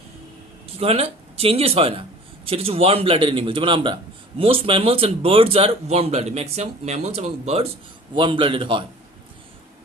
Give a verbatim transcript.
কী হয় না, চেঞ্জেস হয় না, সেটা হচ্ছে ওয়ার্ম ব্লাডের অ্যানিমেল। যেমন আমরা most mammals and birds R worm blooded, maximum mammals এবং বার্ডস ওয়ার্ম ব্লাডেড হয়।